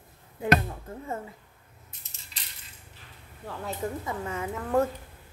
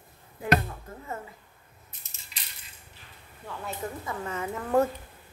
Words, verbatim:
Đây là ngọn cứng hơn này. Ngọn này cứng tầm năm mươi.